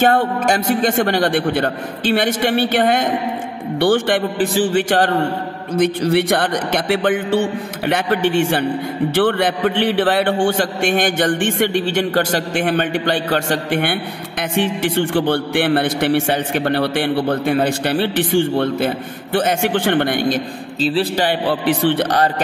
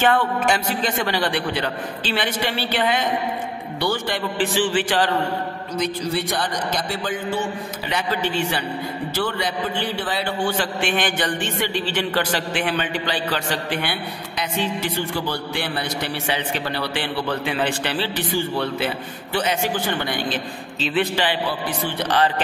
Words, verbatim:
क्या एमसीक्यू कैसे बनेगा देखो जरा कि मेरिस्टेमी क्या है, those type of tissue which are which which are capable to rapid division, जो रैपिडली डिवाइड हो सकते हैं, जल्दी से डिवीजन कर सकते हैं, मल्टीप्लाई कर सकते हैं, ऐसी टिश्यूज को बोलते हैं मेरिस्टेमी। सेल्स के बने होते हैं, इनको बोलते हैं मेरिस्टेमी टिश्यूज बोलते हैं। तो ऐसे क्वेश्चन बनाएंगे कि which type of tissues are